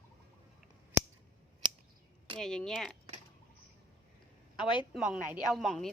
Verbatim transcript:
เนี่ยอย่างเงี้ยเอาไว้หม่องไหนดิเอาหม่องนี้